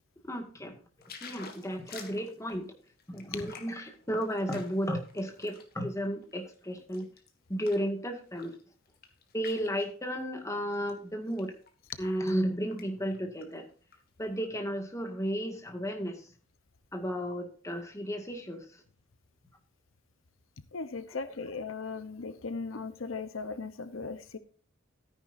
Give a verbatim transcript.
Okay. Yeah, that's a great point. It serve as a both escapism expression during tough times. They lighten uh, the mood and bring people together, but they can also raise awareness about uh, serious issues. Yes, exactly. Um, they can also raise awareness of the sick.